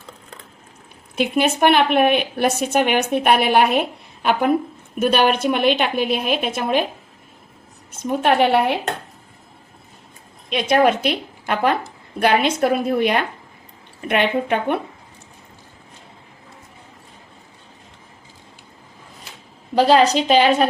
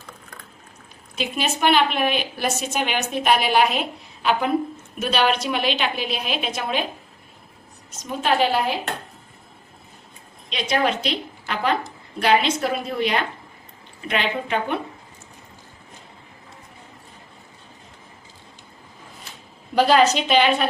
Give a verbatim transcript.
Thickness पण आपलं लस्सीचा व्यवस्थित आलेला आहे. आपण दुधावरची मलाई टाकलेली आहे त्याच्यामुळे स्मूथ आलेला आहे. याच्यावरती आपण गार्निश करून घेऊया ड्रायफ्रूट टाकून. बघा अशी तयार झाली.